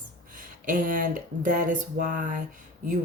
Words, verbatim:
And that is why you